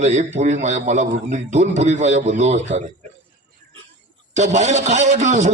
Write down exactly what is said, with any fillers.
एक पोलीस माझ्या मला दोन पोलीस माझ्या बंदोबस्ताने त्या बाईला काय वाटलं